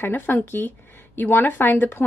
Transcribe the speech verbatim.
kind of funky. You want to find the point